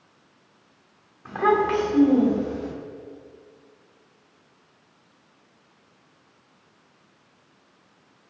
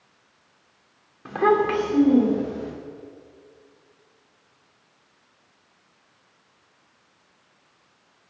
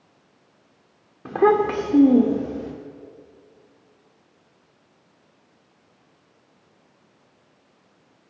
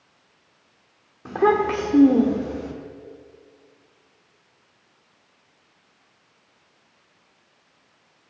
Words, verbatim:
Taxi.